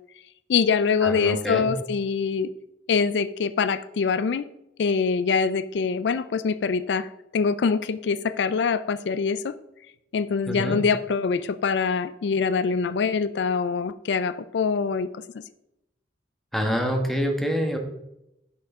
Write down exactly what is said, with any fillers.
Y ya luego de Ah, eso, okey. sí es de que para activarme, eh, ya es de que, bueno, pues mi perrita tengo como que que sacarla a pasear y eso. Entonces, ya donde Ujú. aprovecho para ir a darle una vuelta, o que haga popó y cosas así. Ah, okey, okey.